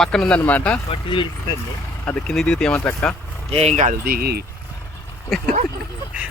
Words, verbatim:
పక్కన ఉందన్నమాట. అది కిందికి దిగితే ఏమంటారు అక్క? ఏం కాదు దిగి